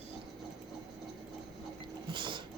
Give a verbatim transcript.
(no speech)